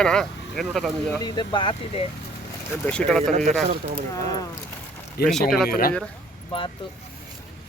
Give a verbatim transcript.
ಏನು ಊಟ ತಂದಿದ್ದೀರಾ? ಇದು ಬಾತ್ ಇದೆ. ಏನು ಬೆಡ್ಶೀಟ್ ಎಲ್ಲ ತಂದಿದ್ದೀರಾ? ಬೆಡ್ಶೀಟ್ ಎಲ್ಲ ತಂದಿದ್ದೀರಾ? ಬಾತು